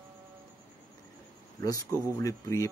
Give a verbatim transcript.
Lorsque vous voulez prier